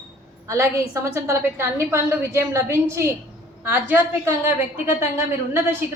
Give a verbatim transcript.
అలాగే ఈ సంవత్సరం తలపెట్టిన అన్ని పనులు విజయం లభించి ఆధ్యాత్మికంగా వ్యక్తిగతంగా మీరు ఉన్నత శిఖరం